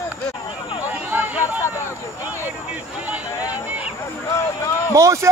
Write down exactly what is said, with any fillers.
Motion.